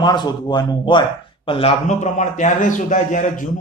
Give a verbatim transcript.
પ્રમાણ શોધવાનું હોય પણ લાભનું પ્રમાણ ત્યારે શોધાય જ્યારે જૂનું